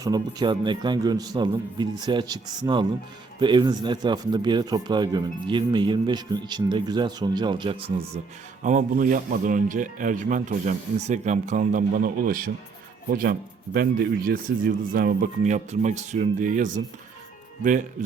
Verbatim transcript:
Sonra bu kağıdın ekran görüntüsünü alın, bilgisayar çıktısını alın ve evinizin etrafında bir yere toprağa gömün. yirmi yirmi beş gün içinde güzel sonucu alacaksınızdır. Ama bunu yapmadan önce Ercüment Hocam Instagram kanalından bana ulaşın. Hocam ben de ücretsiz yıldızlarma bakımı yaptırmak istiyorum diye yazın ve